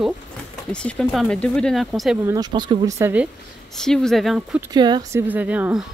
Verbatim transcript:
Et si je peux me permettre de vous donner un conseil, bon maintenant je pense que vous le savez, si vous avez un coup de cœur, si vous avez un,